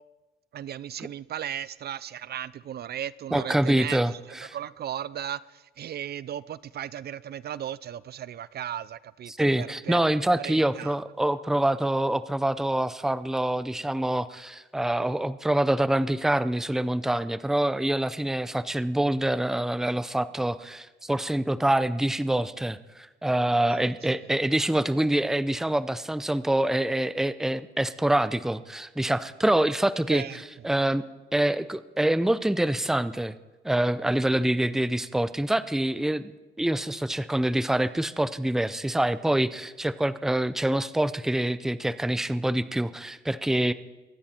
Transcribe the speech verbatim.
andiamo insieme in palestra, si arrampica un'oretta, Ho un'oretta e capito. mezzo, si gioca con la corda e dopo ti fai già direttamente la doccia e dopo si arriva a casa, capito? Sì, Per, per no, infatti io ho, pro- riprendere. ho provato, ho provato a farlo, diciamo, eh, ho, ho provato ad arrampicarmi sulle montagne, però io alla fine faccio il boulder, eh, l'ho fatto forse in totale dieci volte, eh, e, e- e dieci volte, quindi è, diciamo, abbastanza un po', è, è- è- è- è sporadico, diciamo. Però il fatto che Eh, eh, è, è molto interessante, eh, a livello di, di- di- di sport. Infatti, io io sto sto cercando di fare più sport diversi, sai, poi c'è qual- eh, c'è uno sport che ti, ti- ti accanisce un po' di più, perché